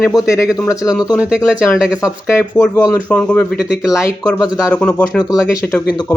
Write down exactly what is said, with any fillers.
এর আগে তোমরা চ্যানেল নতুন হয়ে থাকলে চ্যানেলটাকে সাবস্ক্রাইব করবে, অল নোটিফিকেশন অন করবে, ভিডিওতে লাইক করবা, যদি আরো কোনো প্রশ্ন উত্তর লাগে সেটাও কিন্তু